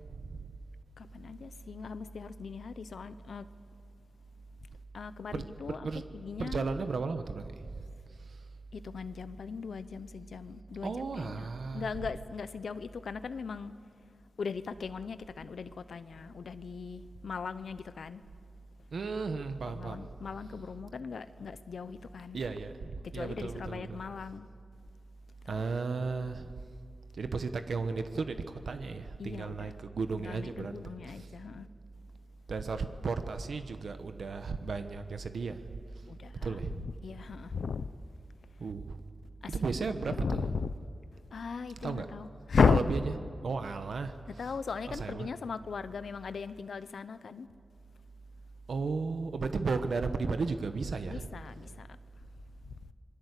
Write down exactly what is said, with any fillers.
Kapan aja sih, nggak mesti harus dini hari. Soal uh, uh, kemarin ber, itu ber, aku giginya perjalanannya berapa lama tuh berarti? Hitungan jam, paling dua jam sejam, dua oh, jam kayaknya. Ah. Nggak nggak nggak sejauh itu karena kan memang udah di Takengonnya kita kan, udah di kotanya, udah di Malangnya gitu kan. Hmm, paham, paham. Malang ke Bromo kan nggak nggak sejauh itu kan. Iya, iya. Kecuali ya, betul, dari Surabaya betul, betul. ke Malang. Ah, jadi posisi Takengon itu tuh udah di kotanya ya, tinggal iya, naik ke gunungnya aja berarti. Gunungnya aja. Dan transportasi juga udah banyak yang sedia. Udah. Betul ya? Iya. Uh, itu biasanya berapa tuh? Ah, itu tahu nggak? Tahu lebihnya? Oh alah. Nggak tahu, soalnya kan perginya sama keluarga, memang ada yang tinggal di sana kan. Oh, berarti bawa kendaraan pribadi juga bisa ya? Bisa, bisa.